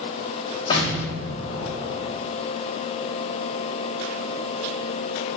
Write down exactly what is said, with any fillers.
(no speech)